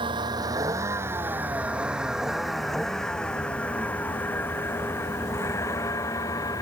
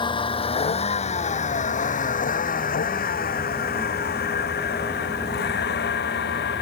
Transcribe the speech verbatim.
(no speech)